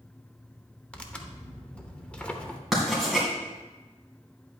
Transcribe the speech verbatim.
(no speech)